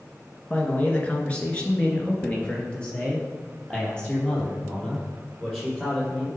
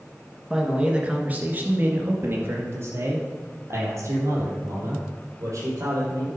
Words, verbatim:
Finally, the conversation made opening for her to say, "I asked your mother, Mona, what she thought of me